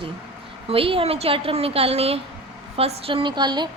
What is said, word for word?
वही हमें चार टर्म निकालनी है। फर्स्ट टर्म निकाल लें,